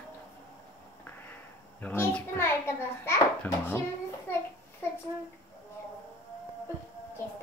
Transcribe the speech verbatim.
Yalancık. Kestim arkadaşlar. Tamam. Şimdi saç, saçını kestim.